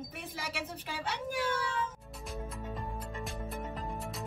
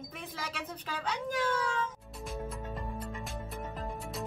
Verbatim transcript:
Please like and subscribe. Annyeong!